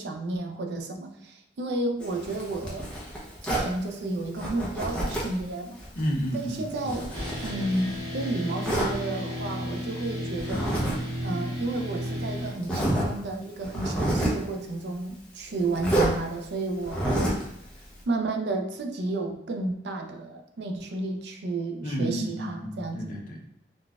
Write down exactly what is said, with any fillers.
上面或者什么，因为我觉得我之前就是有一个目标是训练嘛，嗯，但是现在嗯跟羽毛球的话，我就会觉得，嗯，因为我是在一个很轻松的一个很享受的过程中去完成它的，所以我慢慢的自己有更大的内驱力去学习它，嗯、这样子。对对对。